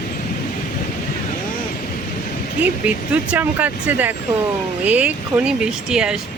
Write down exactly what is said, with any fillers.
কি বিদ্যুৎ চমকাচ্ছে দেখো, এক্ষুনি বৃষ্টি আসবে।